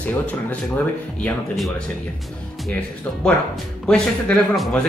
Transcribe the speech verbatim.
ese ocho, en el ese nueve y ya no te digo el ese diez. ¿Qué es esto? Bueno, pues este teléfono, como es